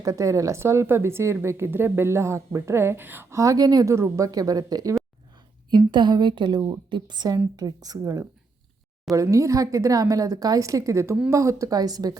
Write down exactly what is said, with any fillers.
ಕತೆ ಇರಲ್ಲ. ಸ್ವಲ್ಪ ಬಿಸಿ ಇರಬೇಕಿದ್ರೆ ಬೆಲ್ಲ ಹಾಕಿಬಿಟ್ರೆ ಹಾಗೇ ಅದು ರುಬ್ಬಕ್ಕೆ ಬರುತ್ತೆ. ಇವ ಇಂತಹವೇ ಕೆಲವು ಟಿಪ್ಸ್ ಆ್ಯಂಡ್ ಟ್ರಿಕ್ಸ್ಗಳು. ನೀರು ಹಾಕಿದರೆ ಆಮೇಲೆ ಅದು ಕಾಯಿಸ್ಲಿಕ್ಕಿದೆ, ತುಂಬ ಹೊತ್ತು ಕಾಯಿಸ್ಬೇಕು.